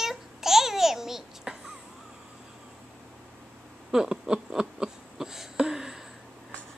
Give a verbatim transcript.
favorite meat.